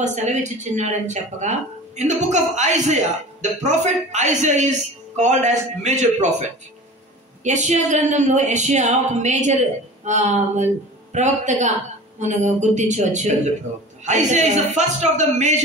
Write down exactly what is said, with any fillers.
సెలవిచ్చుచున్నాడని చెప్పగా, in the book of Isaiah, the prophet Isaiah is called as major prophet. యెషయా గ్రంథంలో యెషయా ఒక మేజర్ ప్రవక్తగా మనం గుర్తించవచ్చు. Isaiah is the first of the major